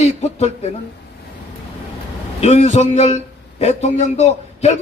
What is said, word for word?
붙을 때는 윤석열 대통령도 결국